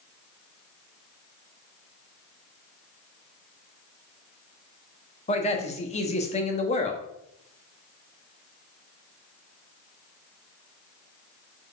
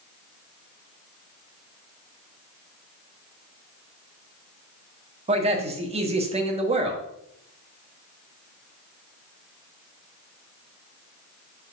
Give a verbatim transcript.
Like that is the easiest thing in the world.